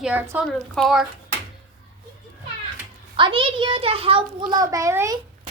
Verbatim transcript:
Here, it's under the car. I need you to help Willow Bailey